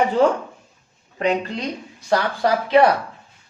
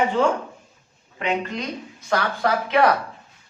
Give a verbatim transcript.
जो फ्रैंकली साफ साफ क्या